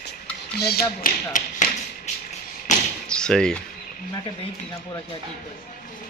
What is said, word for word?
मैदा बहुत था सही। मैं क्या दही पीना पूरा क्या ठीक है।